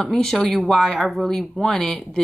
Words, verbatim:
Let me show you why I really wanted this